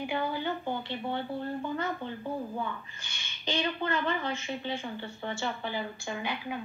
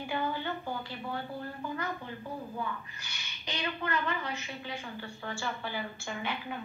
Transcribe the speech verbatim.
এটা হলো বকে ব বলবো না, বলবো ওয়া। এর উপর আবার হর্ষই প্লাস অন্তস্থ আছে অপালার উচ্চারণ। এক নম্বর